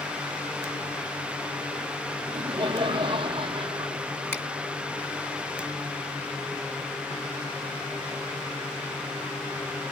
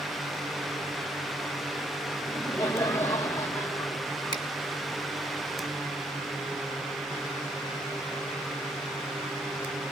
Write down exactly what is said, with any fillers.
(no speech)